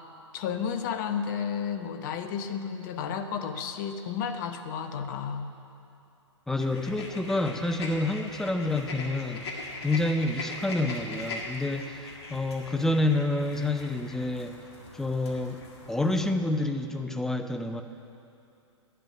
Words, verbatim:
젊은 사람들 뭐 나이 드신 분들 말할 것 없이 정말 다 좋아하더라. 맞아. 트로트가 사실은 한국 사람들한테는 굉장히 익숙한 음악이야. 근데 어, 그전에는 사실 이제 좀 어르신 분들이 좀 좋아했던 음악